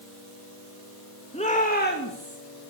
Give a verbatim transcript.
Run!